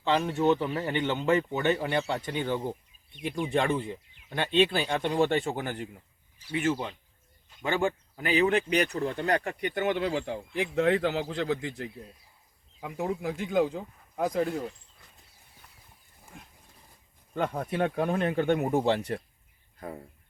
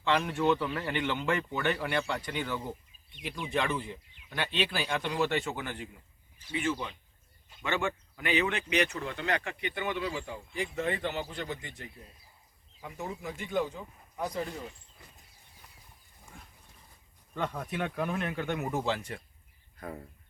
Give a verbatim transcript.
પાન જુઓ તમને, એની લંબાઈ, પહોળાઈ અને આ પાછળની રગો કેટલું જાડું છે. અને એક નહીં, આ તમે બતાવી શકો નજીકનું બીજું પાન, બરાબર. અને એવું નહીં બે છોડવા, તમે આખા ખેતરમાં તમે બતાવો, એક ધારી તમાકુ છે બધી જ જગ્યાએ. આમ થોડુંક નજીક લાવજો, આ સાઈડ જો પેલા હાથીના કાન હોય ને એમ કરતાં મોટું પાન છે. હા